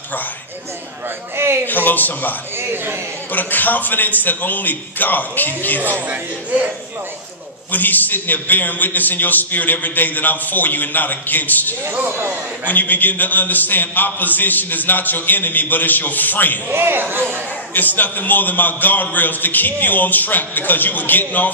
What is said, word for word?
pride. Right. Amen. Hello, somebody. Amen. But a confidence that only God can give you. When he's sitting there bearing witness in your spirit every day that I'm for you and not against you. When you begin to understand opposition is not your enemy, but it's your friend. It's nothing more than my guardrails to keep you on track because you were getting off